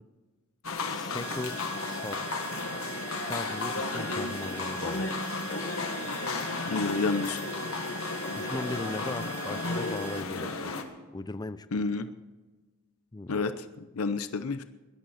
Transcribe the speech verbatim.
Pickled salt. Sadece hmm, yanlış. Düşman birimlerde arkada bağlayıcı. Uydurmaymış bu. Hı hı. Evet. Yanlış dedim ya.